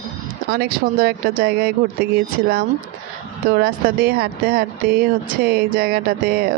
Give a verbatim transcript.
অনেক সুন্দর একটা জায়গায় ঘুরতে গিয়েছিলাম। তো রাস্তা দিয়ে হাঁটতে হাঁটতে হচ্ছে এই জায়গাটাতে